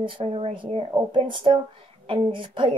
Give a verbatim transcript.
this finger right here open still, and just put your